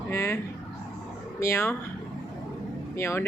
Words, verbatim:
นะเหมียวเหมียว